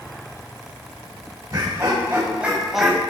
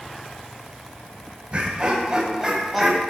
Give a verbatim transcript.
(no speech)